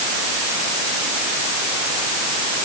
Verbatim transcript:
(no speech)